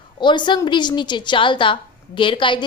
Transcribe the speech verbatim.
Orsang bridge નીચે ચાલતા ગેરકાયદે